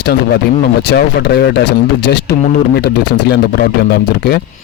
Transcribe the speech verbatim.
வந்து பார்த்தீங்கன்னா நம்ம சேவப்பா ரயில்வே ஸ்டேஷன் வந்து ஜஸ்ட் முந்நூறு மீட்டர் டிஸ்டன்ஸ்லேயே அந்த ப்ராப்பர்ட்டி வந்து அமைஞ்சிருக்கு.